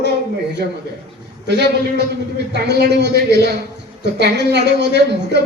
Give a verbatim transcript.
ह्याच्यामध्ये त्याच्या पलीकडे तुम्ही तुम्ही तामिळनाडूमध्ये गेला तर तामिळनाडूमध्ये मोठ्या